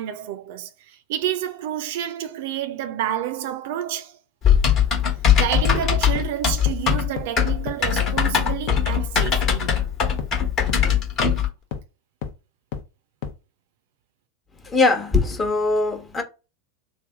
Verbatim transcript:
and focus. It is a crucial to create the balanced approach, guiding the children to use the technical responsibly and safely. Yeah, so